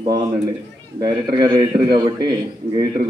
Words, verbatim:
బాగుందండి. డైరెక్టర్ గారు ఎడిటర్ కాబట్టి ఎడిటర్